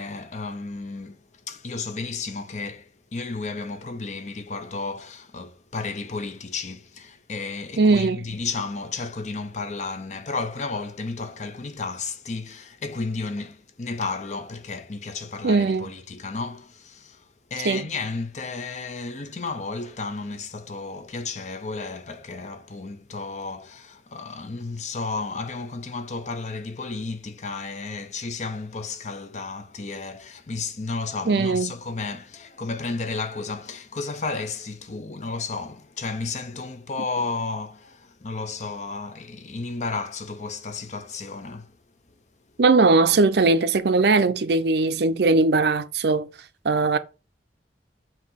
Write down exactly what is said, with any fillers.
um, io so benissimo che io e lui abbiamo problemi riguardo uh, pareri politici e, e Mm. quindi diciamo cerco di non parlarne, però alcune volte mi tocca alcuni tasti e quindi io ne, ne parlo perché mi piace parlare di Mm. politica, no? E Sì. niente, l'ultima volta non è stato piacevole perché appunto, eh, non so, abbiamo continuato a parlare di politica e ci siamo un po' scaldati e mi s- non lo so, non Mm. so come, come prendere la cosa. Cosa faresti tu? Non lo so, cioè mi sento un po', non lo so, in imbarazzo dopo questa situazione. Ma no, assolutamente, secondo me non ti devi sentire in imbarazzo. Eh,